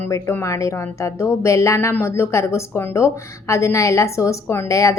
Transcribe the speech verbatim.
ಬಿಟ್ಟು ಮಾಡಿರೋ ಅಂಥದ್ದು. ಬೆಲ್ಲನ ಮೊದಲು ಕರಗಿಸ್ಕೊಂಡು ಅದನ್ನು ಎಲ್ಲ ಸೋಸ್ಕೊಂಡೆ. ಅದು